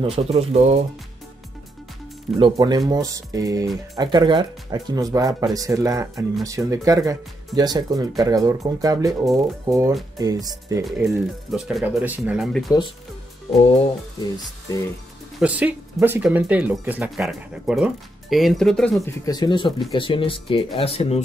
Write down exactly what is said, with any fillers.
nosotros lo, lo ponemos eh, a cargar, aquí nos va a aparecer la animación de carga, ya sea con el cargador con cable o con este, el, los cargadores inalámbricos o este, pues sí, básicamente lo que es la carga, ¿de acuerdo? Entre otras notificaciones o aplicaciones que hacen uso